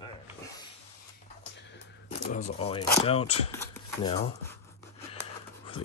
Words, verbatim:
All right. Those are all inked out. Now, for the